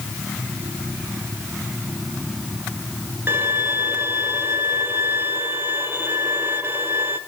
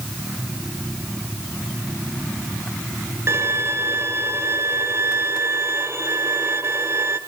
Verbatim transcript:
(no speech)